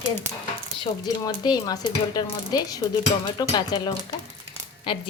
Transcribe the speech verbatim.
সবজির মধ্যে এই মাছের ঝোলটার মধ্যে শুধু টমেটো, কাঁচা লঙ্কা আর